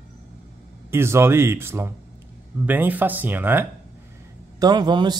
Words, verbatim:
Isole Y. Bem facinho, né? Então, vamos